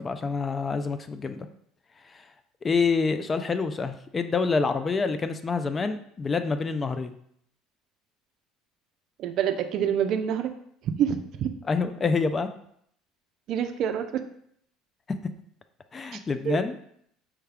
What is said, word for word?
عشان أنا لازم أكسب الجيم ده. إيه سؤال حلو وسهل، إيه الدولة العربية اللي كان اسمها زمان بلاد ما بين النهرين؟ البلد اكيد اللي ما بين نهرين. أيوه، إيه هي بقى؟ دي اختيارات. لبنان